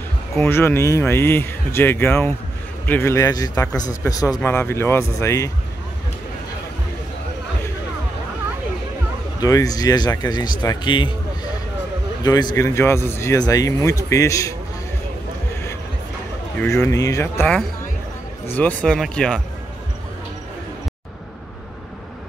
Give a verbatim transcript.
com o Juninho aí, o Diegão. Privilégio de estar com essas pessoas maravilhosas aí. Dois dias já que a gente tá aqui. Dois grandiosos dias aí, muito peixe. E o Juninho já tá desossando aqui, ó.